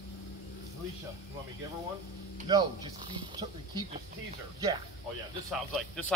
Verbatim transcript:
Alicia, you want me to give her one? No, just keep, keep. Just tease her. Yeah. Oh yeah, this sounds like this.